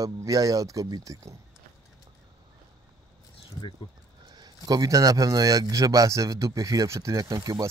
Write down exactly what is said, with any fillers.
jaja od kobity. Człowieku. Kobita na pewno jak grzebała sobie w dupie chwilę przed tym, jak tą kiełbasę